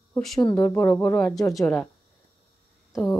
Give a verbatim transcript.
খুব সুন্দর বড় বড় আর জর্জরা। তো